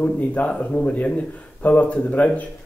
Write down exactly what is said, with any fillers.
Don't need that, there's nobody in there. Power to the bridge.